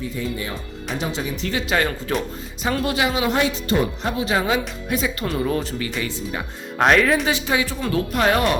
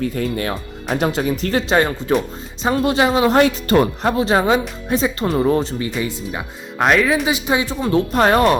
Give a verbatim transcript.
돼 있네요. 안정적인 디귿자형 구조. 상부장은 화이트 톤, 하부장은 회색 톤으로 준비되어 있습니다. 아일랜드 식탁이 조금 높아요.